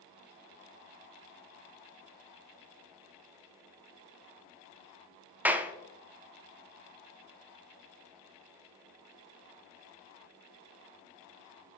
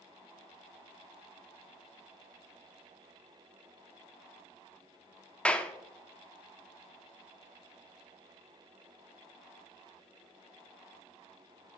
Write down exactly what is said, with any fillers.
(no speech)